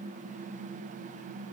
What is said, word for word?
(no speech)